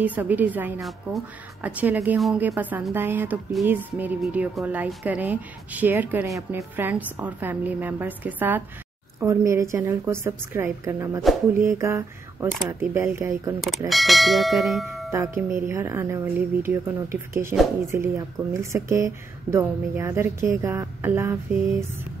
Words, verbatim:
ये सभी डिज़ाइन आपको अच्छे लगे होंगे, पसंद आए हैं तो प्लीज़ मेरी वीडियो को लाइक करें, शेयर करें अपने फ्रेंड्स और फैमिली मेम्बर्स के साथ, और मेरे चैनल को सब्सक्राइब करना मत भूलिएगा, और साथ ही बेल के आइकन को प्रेस कर दिया करें ताकि मेरी हर आने वाली वीडियो का नोटिफिकेशन ईजिली आपको मिल सके। दुआओं में याद रखिएगा। अल्लाह हाफिज़।